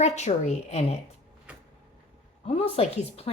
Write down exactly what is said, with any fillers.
treachery in it. Almost like he's playing